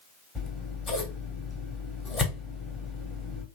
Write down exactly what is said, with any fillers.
(no speech)